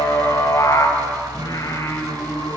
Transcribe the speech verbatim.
(no speech)